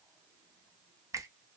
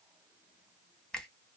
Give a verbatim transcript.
(no speech)